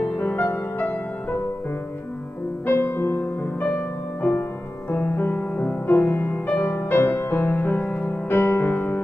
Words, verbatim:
(no speech)